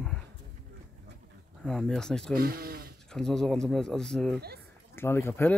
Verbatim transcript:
Ja, mehr ist nicht drin. Ich kann es nur so ranzoomen, also es ist eine kleine Kapelle.